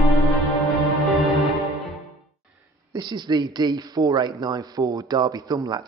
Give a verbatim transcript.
This is the D four eight nine four Derby thumb latch